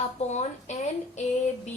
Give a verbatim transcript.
upon N A B